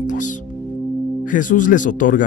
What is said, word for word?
Jesús les otorga